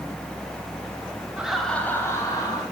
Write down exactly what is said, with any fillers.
(no speech)